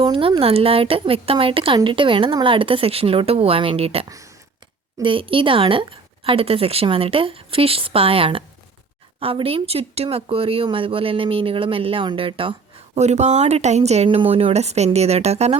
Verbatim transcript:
ഒന്നും നല്ലതായിട്ട് വ്യക്തമായിട്ട് കണ്ടിട്ട് വേണം നമ്മൾ അടുത്ത സെക്ഷനിലോട്ട് പോകാൻ വേണ്ടിയിട്ട്. ഇതാണ് അടുത്ത സെക്ഷൻ വന്നിട്ട് ഫിഷ് സ്പായാണ്. അവിടെയും ചുറ്റും അക്വേറിയവും അതുപോലെ തന്നെ മീനുകളും എല്ലാം ഉണ്ട് കേട്ടോ. ഒരുപാട് ടൈം ചേട്ടൻ്റെ മോനും ഇവിടെ സ്പെൻഡ് ചെയ്തു കേട്ടോ. കാരണം